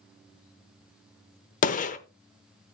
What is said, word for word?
(no speech)